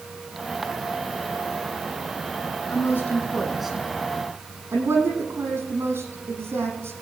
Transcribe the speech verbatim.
and most important, and one that requires the most exact